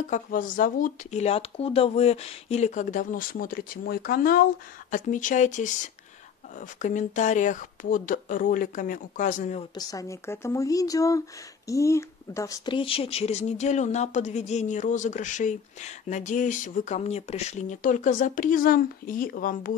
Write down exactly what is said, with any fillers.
как вас зовут, или откуда вы, или как давно смотрите мой канал. Отмечайтесь в комментариях под роликами, указанными в описании к этому видео. И до встречи через неделю на подведении розыгрышей. Надеюсь, вы ко мне пришли не только за призом, и вам будет